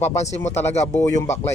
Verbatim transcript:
papansin mo talaga buo yung backlight.